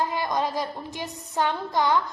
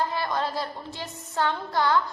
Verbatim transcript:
है और अगर उनके सम का